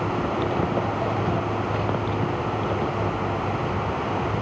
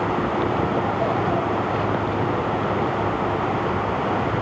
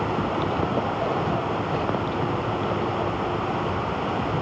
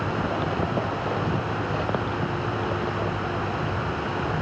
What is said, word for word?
(no speech)